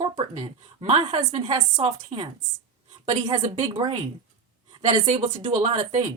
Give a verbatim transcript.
corporate men. My husband has soft hands, but he has a big brain that is able to do a lot of things.